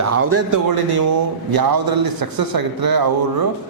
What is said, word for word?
ಯಾವುದೇ ತಗೊಳ್ಳಿ ನೀವು ಯಾವುದರಲ್ಲಿ ಸಕ್ಸಸ್ ಆಗಿರ್ತಾರೆ ಅವರು